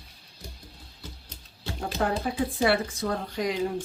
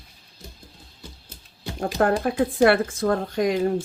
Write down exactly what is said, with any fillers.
الطريقه كتساعدك تورخي